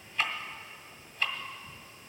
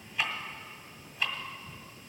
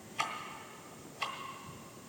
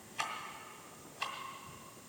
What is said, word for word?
(no speech)